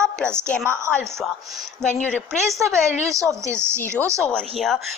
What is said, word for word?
plus gamma alpha. When you replace the values of these zeros over here,